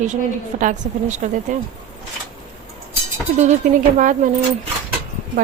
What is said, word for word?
बीच में फटाक से फिनिश कर देते हैं। फिर दूध पीने के बाद मैंने